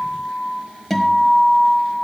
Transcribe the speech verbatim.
(no speech)